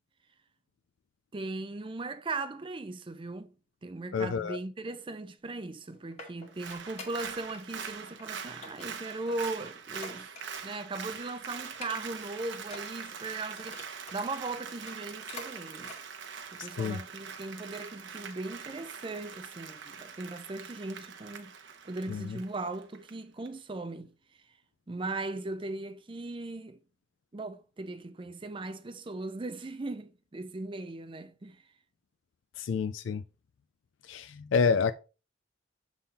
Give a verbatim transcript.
Tem um mercado para isso, viu? Tem um mercado Aham. bem interessante para isso, porque tem uma população aqui, se você fala assim, ah, eu quero, eu, né, acabou de lançar um carro novo aí, super legal, não sei o quê. Dá uma volta aqui de vez, você vê. O pessoal Sim. daqui tem um poder aquisitivo bem interessante, assim, tem bastante gente com poder Uhum. aquisitivo alto que consome. Mas eu teria que, bom, teria que conhecer mais pessoas desse, desse meio, né? Sim, sim. É,